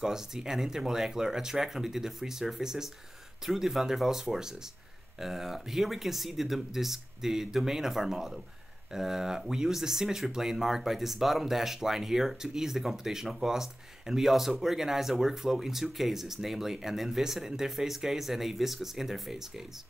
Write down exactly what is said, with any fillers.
viscosity and intermolecular attraction between the free surfaces through the van der Waals forces. Uh, here we can see the, this, the domain of our model. Uh, we use the symmetry plane marked by this bottom dashed line here to ease the computational cost, and we also organize the workflow in two cases, namely an inviscid interface case and a viscous interface case.